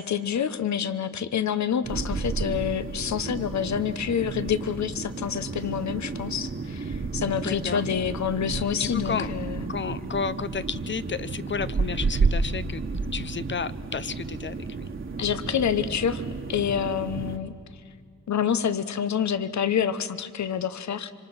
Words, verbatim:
C'était dur, mais j'en ai appris énormément parce qu'en fait, euh, sans ça, j'aurais jamais pu redécouvrir certains aspects de moi-même, je pense. Ça m'a appris, tu vois, D'accord. des grandes leçons Du aussi, coup, donc... quand, euh, quand, quand, quand t'as quitté, t'as- c'est quoi la première chose que t'as fait que tu faisais pas parce que t'étais avec lui? J'ai repris la lecture et euh, vraiment, ça faisait très longtemps que j'avais pas lu, alors que c'est un truc que j'adore faire.